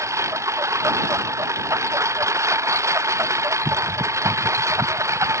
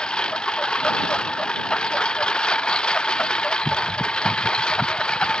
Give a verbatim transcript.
(no speech)